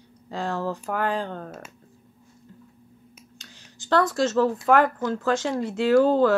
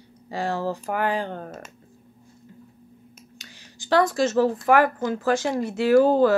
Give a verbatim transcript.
Euh, on va faire... Euh... Je pense que je vais vous faire pour une prochaine vidéo... Euh,